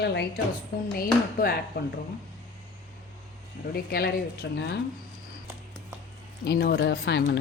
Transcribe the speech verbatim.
லைட்டாக ஒரு ஸ்பூன் நெய் மட்டும் ஆட் பண்ணுறோம். மறுபடியும் கிளறி விட்டுருங்க. இன்னும் ஒரு ஃபைவ் மினிட்ஸ்